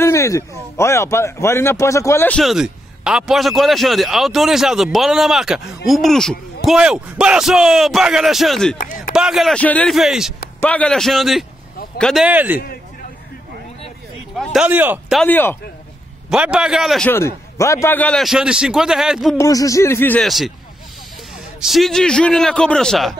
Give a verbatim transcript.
Olha, Varina aposta com o Alexandre. Aposta com o Alexandre. Autorizado. Bola na marca. O bruxo. Correu. Balançou. Paga, Alexandre. Paga, Alexandre. Ele fez. Paga, Alexandre. Cadê ele? Tá ali, ó. Tá ali, ó. Vai pagar, Alexandre. Vai pagar, Alexandre, cinquenta reais pro bruxo se ele fizesse. Cid Júnior na cobrança.